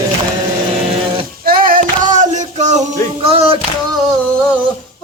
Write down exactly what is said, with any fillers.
है। ए लाल कहूँगा क्या